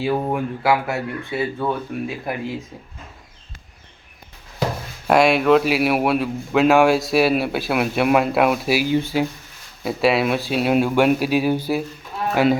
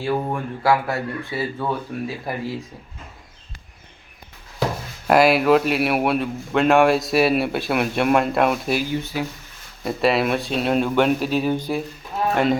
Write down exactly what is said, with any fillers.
એવું બધું કામકાજ છે, જો તમને દેખાડીએ છે. અહીં રોટલીને એવું બધું બનાવે છે ને પછી અમે જમવાનું ટાણું થઈ ગયું છે. અત્યારે મશીન બધું બંધ કરી દીધું છે અને